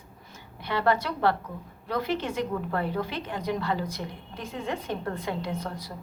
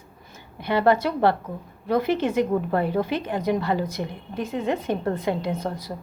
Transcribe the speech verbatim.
হ্যাঁ বাচক বাক্য, Rafiq is a good boy, Rafiq একজন ভালো ছেলে। This is a simple sentence also.